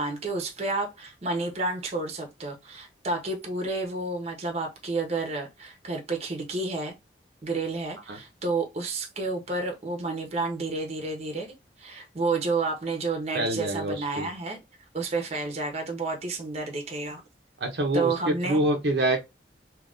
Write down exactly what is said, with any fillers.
बांध के उस पे आप मनी प्लांट छोड़ सकते हो, ताकि पूरे वो मतलब आपकी अगर घर पे खिड़की है, ग्रिल है, तो उसके ऊपर वो मनी प्लांट धीरे धीरे धीरे वो जो आपने जो नेट फैल जैसा जाएगा उस पे। बनाया है उस पे फैल जाएगा, तो बहुत ही सुंदर दिखेगा। अच्छा, वो तो उसके हमने थ्रू होके जाए।